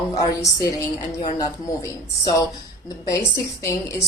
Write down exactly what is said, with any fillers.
Are you sitting and you're not moving? So the basic thing is